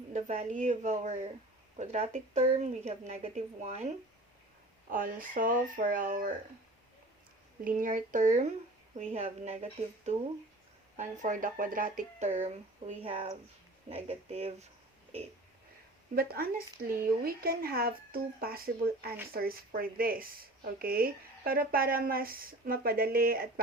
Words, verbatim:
the value of our quadratic term, we have negative one. Also, for our linear term, we have negative two. And for the quadratic term, we have negative eight. But honestly, we can have two possible answers for this. Okay? Pero para mas mapadali at